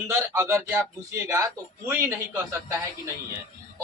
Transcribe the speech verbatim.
अंदर अगर जे आप घुसिएगा तो कोई नहीं कह सकता है कि नहीं है।